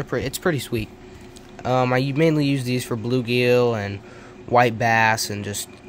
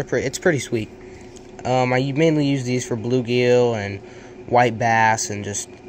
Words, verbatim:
It's pretty sweet. Um, I mainly use these for bluegill and white bass and just